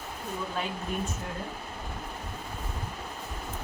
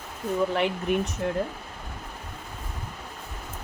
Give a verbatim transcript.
இது ஒரு light green shade.